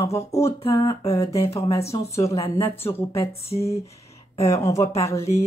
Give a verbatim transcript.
avoir autant euh, d'informations sur la naturopathie. Euh, on va parler